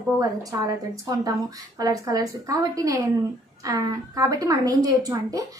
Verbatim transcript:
పోవు కదా, చాలా తెలుసుకుంటాము కలర్స్ కలర్స్. కాబట్టి నేను కాబట్టి మనం ఏం చేయొచ్చు అంటే